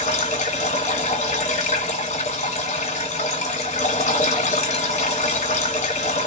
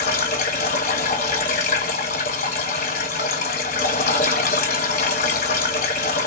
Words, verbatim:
(no speech)